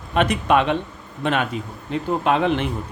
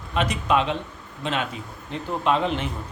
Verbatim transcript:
अधिक पागल बनाती हो, नहीं तो वो पागल नहीं होती।